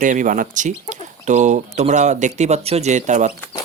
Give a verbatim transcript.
Tray আমি বানাচ্ছি। তো তোমরা দেখতেই পাচ্ছ যে তার